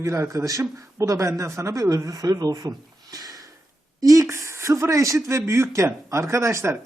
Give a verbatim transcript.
sevgili arkadaşım. Bu da benden sana bir özlü söz olsun. X sıfıra eşit ve büyükken arkadaşlar